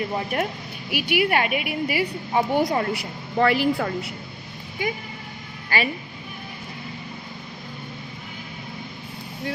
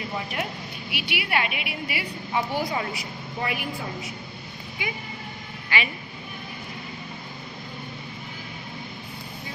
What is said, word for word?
water, it is added in this above solution, boiling solution. Okay, and